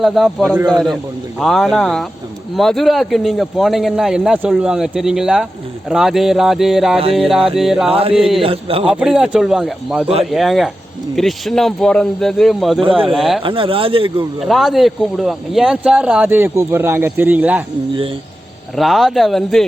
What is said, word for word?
தான் பிறந்தாரு. ஆனால் மதுராக்கு நீங்கள் போனீங்கன்னா என்ன சொல்லுவாங்க தெரியுங்களா? ராதே ராதே ராதே ராதே ராதே அப்படிதான் சொல்லுவாங்க. மதுரை ஏங்க கிருஷ்ணன் பிறந்தது மதுரால, ஆனால் ராதையை கூப்பிடுவாங்க. ராதையை கூப்பிடுவாங்க. ஏன் சார் ராதையை கூப்பிடுறாங்க தெரியுங்களா? ராதை வந்து